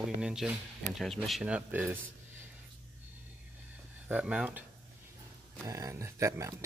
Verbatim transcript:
Holding engine and transmission up is that mount and that mount.